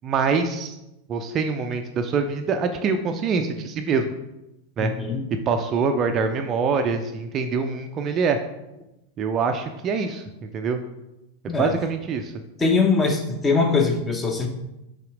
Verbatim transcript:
mas você, em um momento da sua vida, adquiriu consciência de si mesmo, né? E Uhum. passou a guardar memórias e entender o mundo como ele é. Eu acho que é isso, entendeu? É É, basicamente isso. tem uma, tem uma coisa que o pessoal sempre